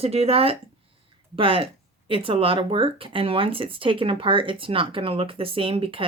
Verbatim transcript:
to do that, but it's a lot of work. And once it's taken apart, it's not going to look the same because